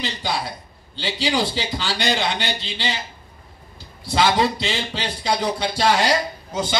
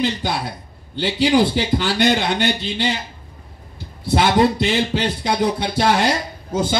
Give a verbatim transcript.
मिलता है, लेकिन उसके खाने रहने जीने साबुन तेल पेस्ट का जो खर्चा है वो सब